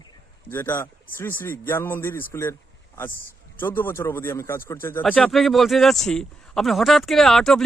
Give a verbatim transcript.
যেটা শ্রী শ্রী জ্ঞান মন্দির স্কুলের আজ চোদ্দ বছর অবধি আমি কাজ করতে যাচ্ছি। আচ্ছা, আপনাকে বলতে যাচ্ছি, আপনি হঠাৎ করে আর্ট অফ